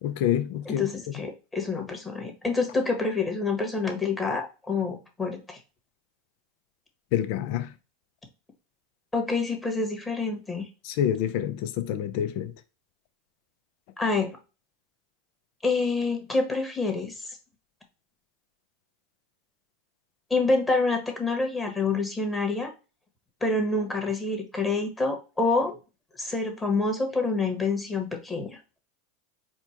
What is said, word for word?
Okey, okey, Entonces, okey. eh, es una persona bien. Entonces, ¿tú qué prefieres? ¿Una persona delgada o fuerte? Delgada. Okey, sí, pues es diferente. Sí, es diferente, es totalmente diferente. A ver, eh, ¿qué prefieres? ¿Inventar una tecnología revolucionaria, pero nunca recibir crédito o ser famoso por una invención pequeña?